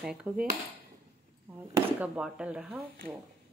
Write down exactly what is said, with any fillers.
pack हो गया और इसका बॉटल रहा वो